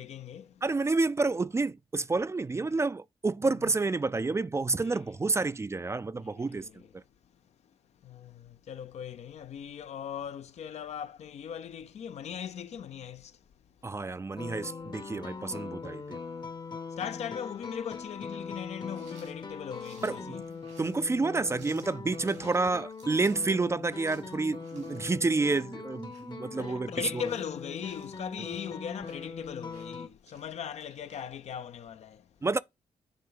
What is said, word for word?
देखेंगे। अरे मैंने भी पर उतनी स्पॉइलर नहीं दी, मतलब ऊपर ऊपर से मैंने बताई अभी, उसके अंदर बहुत सारी चीजें है यार, मतलब बहुत है इसके अंदर। हम्म, चलो कोई नहीं अभी। और उसके अलावा आपने ये वाली देखी है, मनी हाइस्ट देखी है? Money heist. हाँ यार मनी हाइस्ट देखी है भाई, पसंद बहुत आई थी। स्टार्ट स्टार्ट में वो भी मेरे को अच्छी लगी थी, लेकिन एंड एंड में वो भी प्रेडिक्टेबल हो गई। पर तुमको फील हुआ था ऐसा कि मतलब बीच में थोड़ा लेंथ फील होता था कि यार थोड़ी खींच रही है, मतलब वो प्रेडिक्टेबल हो गई, उसका भी यही हो गया ना, प्रेडिक्टेबल हो गई, समझ में आने लग गया कि आगे क्या होने वाला है। मतलब